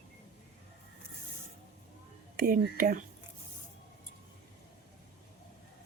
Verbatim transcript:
তিনটা